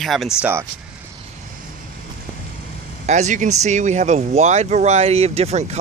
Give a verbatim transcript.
have in stock. As you can see, we have a wide variety of different colors.